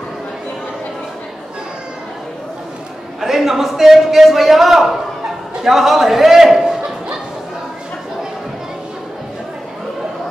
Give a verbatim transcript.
अरे नमस्ते मुकेश भैया, क्या हाल है?